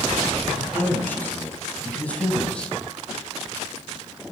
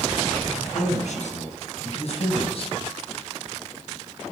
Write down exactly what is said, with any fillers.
Energy diffused.